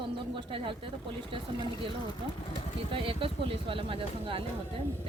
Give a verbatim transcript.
दोन दोन गोष्टी झाल्या तर पोलीस स्टेशनमध्ये गेलो होतो. तिथं एकच पोलीसवाला माझ्या संग आले होते.